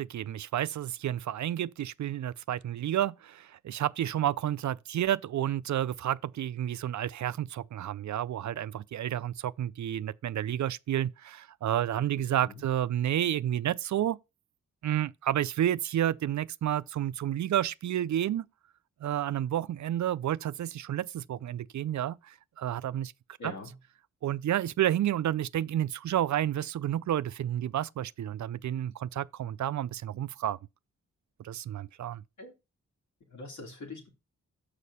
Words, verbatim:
geben. Ich weiß, dass es hier 'n Verein gibt, die spielen in der zweiten Liga. Ich habe die schon mal kontaktiert und, äh, gefragt, ob die irgendwie so 'n Altherrenzocken haben, ja, wo halt einfach die Älteren zocken, die nicht mehr in der Liga spielen. Äh, da haben die gesagt, Mhm. äh: „Ne, irgendwie nicht so.“ Hm, aber ich will jetzt hier demnächst mal zum zum Ligaspiel gehen, äh, an 'nem Wochenende. Wollte tatsächlich schon letztes Wochenende gehen, ja, äh, hat aber nicht geklappt. Ja. Und ja, ich will da hingehen und dann ich denke, in den Zuschauerreihen wirst du genug Leute finden, die Basketball spielen und dann mit denen in Kontakt kommen und da mal 'n bisschen rumfragen. So, das ist mein Plan. Ja, das ist für dich